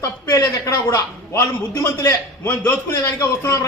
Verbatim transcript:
తప్పే లేదు ఎక్కడా కూడా. వాళ్ళు బుద్ధిమంతులే, మనం దోచుకునే దానికే వస్తున్నాం.